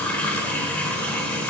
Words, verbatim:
(no speech)